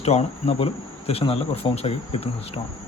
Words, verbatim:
സിസ്റ്റമാണ്. എന്നാൽ പോലും അത്യാവശ്യം നല്ല പെർഫോമൻസ് ആയി കിട്ടുന്ന സിസ്റ്റമാണ്.